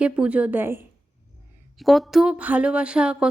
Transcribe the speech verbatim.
কে পুজো দেয়। কত ভালোবাসা, কত